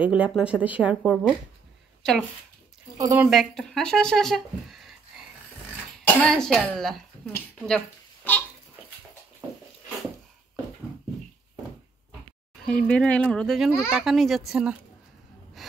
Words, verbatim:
এগুলো আপনার সাথে শেয়ার করব। চলো ও তোমার ব্যাগটা আসো আসো আসো মাশাআল্লাহ যাও। এই বের হয়ে গেলাম রোদের জন্য তো তাকানোই যাচ্ছে না।